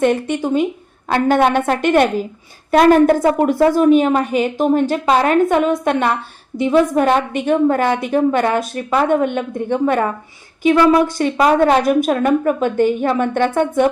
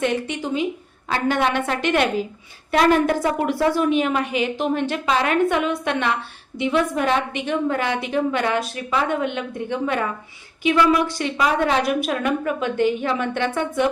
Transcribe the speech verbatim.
असेल ती तुम्ही अन्नदानासाठी द्यावी। त्यानंतरचा पुढचा जो नियम आहे तो म्हणजे पारायण चालू असताना दिवसभरात दिगंबरा दिगंबरा श्रीपाद वल्लभ दिगंबरा किंवा मग श्रीपाद राजम शरणम प्रपद्ये ह्या मंत्राचा जप